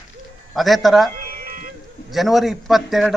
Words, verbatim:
ಅದೇ ಥರ ಜನವರಿ ಇಪ್ಪತ್ತೆರಡರ